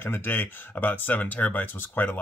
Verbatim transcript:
in the day, about seven terabytes was quite a lot.